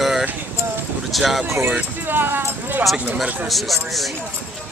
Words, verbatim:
with a job cord, taking no medical assistance.